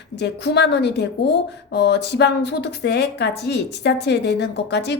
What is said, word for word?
이제 구만 원이 되고 어, 지방소득세까지 지자체에 내는 것까지